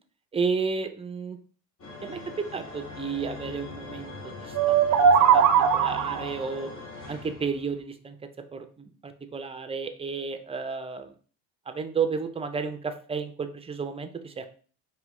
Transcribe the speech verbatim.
E, mhmm, ti è mai capitato di avere un momento di stanchezza particolare o anche periodi di stanchezza por mhmm, particolare e, uhm, avendo bevuto magari un caffè in quel preciso momento ti sei